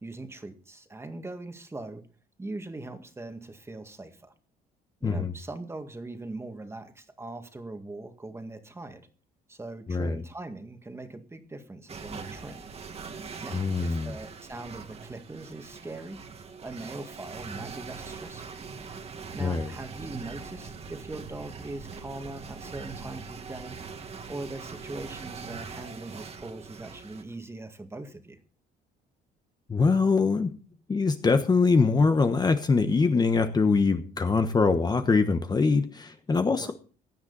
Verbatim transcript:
using treats and going slow usually helps them to feel safer. You know, Hmm. some dogs are even more relaxed after a walk or when they're tired. So train Right. timing can make a big difference as well as training. Now, if Mm. the sound of the clippers is scary, a nail file might be less stressful. Now, Right. have you noticed if your dog is calmer at certain times of the day, or are there situations where handling his paws is actually easier for both of you? Well, he's definitely more relaxed in the evening after we've gone for a walk or even played. And I've also